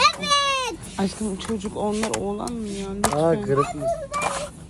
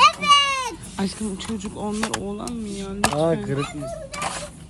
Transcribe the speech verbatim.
Evet. Aşkım çocuk onlar oğlan mı ya? Lütfen. Aa kırık mı?